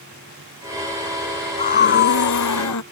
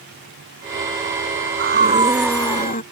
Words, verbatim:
(no speech)